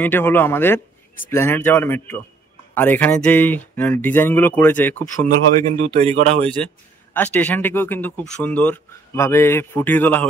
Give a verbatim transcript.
এটা হলো আমাদের স্প্ল্যানেড যাওয়ার মেট্রো। আর এখানে যেই ডিজাইনগুলো করেছে খুব সুন্দরভাবে কিন্তু তৈরি করা হয়েছে। আর স্টেশনটিকেও কিন্তু খুব সুন্দরভাবে ফুটিয়ে তোলা হয়েছে।